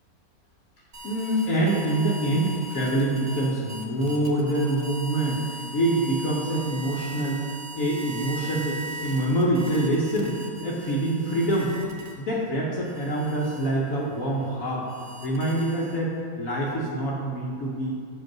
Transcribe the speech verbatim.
Mm, and in the end, traveling becomes more than movement. It becomes an emotional, a emotion, a memory, a lesson, a feeling freedom that wraps up around us like a warm hug, reminding us that life is not meant to be